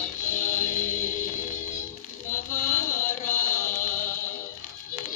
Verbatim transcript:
(no speech)